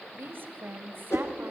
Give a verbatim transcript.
These friends sat